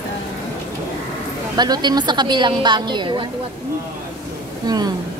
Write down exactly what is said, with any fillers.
Balutin mo sa kabilang bangir. Hmm.